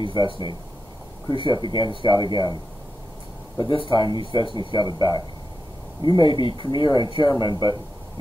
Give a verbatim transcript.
Vesney. Khrushchev began to scout again, but this time Vesney scouted back. "You may be premier and chairman, but